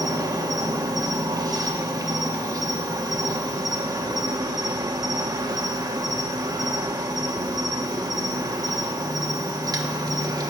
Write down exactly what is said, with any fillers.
(no speech)